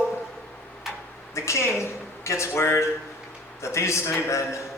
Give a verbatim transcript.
the king gets word that these three men